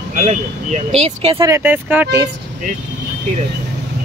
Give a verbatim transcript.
अलग है। टेस्ट कैसा रहता है इसका? टेस्ट टेस्ट रहता है।